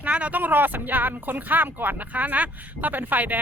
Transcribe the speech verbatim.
นะเราต้องรอสัญญาณคนข้ามก่อนนะคะนะถ้าเป็นไฟแดง